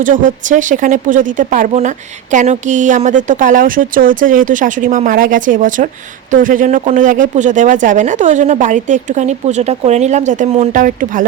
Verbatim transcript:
পুজো হচ্ছে সেখানে পুজো দিতে পারবো না, কেন কি আমাদের তো কালা ওষুধ চলছে, যেহেতু শাশুড়ি মা মারা গেছে এবছর, তো সেজন্য কোনো জায়গায় পুজো দেওয়া যাবে না। তো ওই জন্য বাড়িতে একটুখানি পুজোটা করে নিলাম যাতে মনটাও একটু ভালো